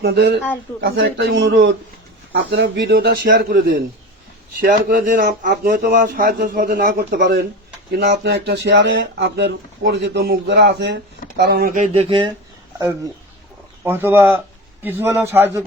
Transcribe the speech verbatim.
আপনাদের কাছে একটাই অনুরোধ, আপনারা ভিডিওটা শেয়ার করে দেন, শেয়ার করে দিন। আপনি হয়তো বা সাহায্য সহজে না করতে পারেন, কিন্তু আপনার একটা শেয়ারে আপনার পরিচিত মুখ যারা আছে তারা অনেকেই দেখে হয়তোবা কিছু হলেও সাহায্য